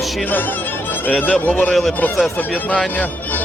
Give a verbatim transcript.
де обговорили процес об'єднання.